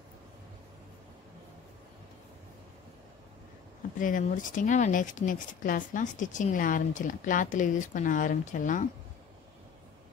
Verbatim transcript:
அப்புறம் இதை முடிச்சிட்டிங்கன்னா நம்ம நெக்ஸ்ட் நெக்ஸ்ட் கிளாஸ்லாம் ஸ்டிச்சிங்கில் ஆரம்பிச்சிடலாம், கிளாத்தில் யூஸ் பண்ண ஆரம்பிச்சிடலாம்.